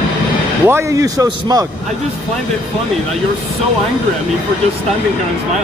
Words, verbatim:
Why are you so smug? I just find it funny that you're so angry at me for just standing here and smiling.